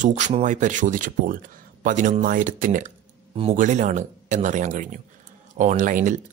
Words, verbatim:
സൂക്ഷ്മമായി പരിശോധിച്ചപ്പോൾ പതിനൊന്നായിരത്തിന് മുകളിലാണ് എന്നറിയാൻ കഴിഞ്ഞു. ഓൺലൈനിൽ